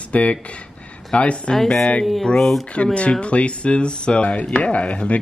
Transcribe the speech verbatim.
stick. Icing bag broke in two out. places, so uh, yeah, I'm